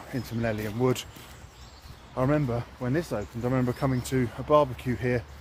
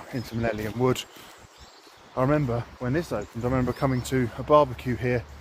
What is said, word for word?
in some Llywelyn Wood. I remember when this opened, I remember coming to a barbecue here